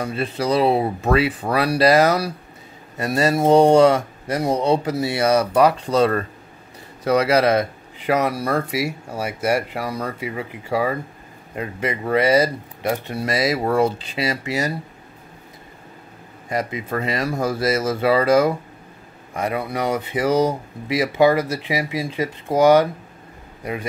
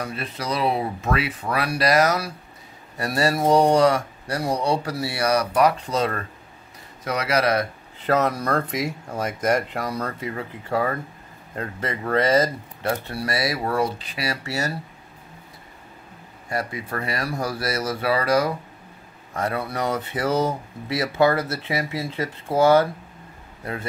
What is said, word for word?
Um, just a little brief rundown, and then we'll uh, then we'll open the uh, box loader. So I got a Sean Murphy. I like that Sean Murphy rookie card. There's Big Red, Dustin May, world champion. Happy for him. Jose Luzardo. I don't know if he'll be a part of the championship squad. There's